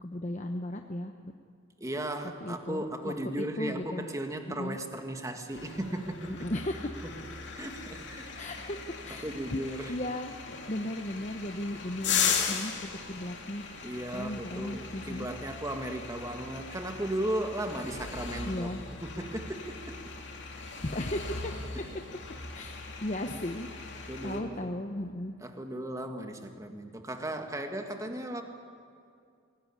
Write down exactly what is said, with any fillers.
kebudayaan barat ya. Iya, aku aku jujur sih, aku gitu. Kecilnya terwesternisasi. Aku jujur. Iya, benar-benar jadi dunia banget gitu kiblatnya. Iya, oh, betul. Kiblatnya aku Amerika banget. Kan aku dulu lama di Sacramento. Iya sih. Tahu tahu. Aku dulu lama di Sacramento. Kakak kayaknya katanya